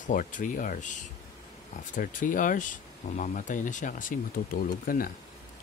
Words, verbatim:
for three hours. After three hours, mamamatay na siya kasi matutulog ka na.